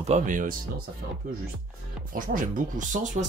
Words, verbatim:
pas, mais euh, sinon ça fait un peu juste. Franchement, j'aime beaucoup. cent soixante